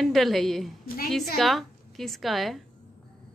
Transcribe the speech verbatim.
Candle है ये, किसका किसका है?